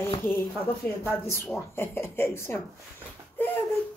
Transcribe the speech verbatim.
If I don't feel enter this one, you see.